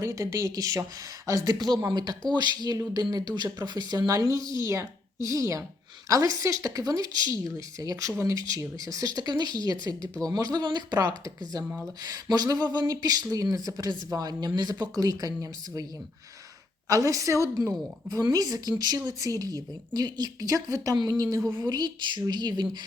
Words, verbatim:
Деякі, що з дипломами також є люди не дуже професіональні. Є, є. Але все ж таки вони вчилися, якщо вони вчилися. Все ж таки в них є цей диплом. Можливо, в них практики замало. Можливо, вони пішли не за призванням, не за покликанням своїм. Але все одно вони закінчили цей рівень. І, і як ви там мені не говоріть, що рівень